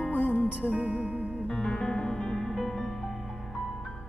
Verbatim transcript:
winter.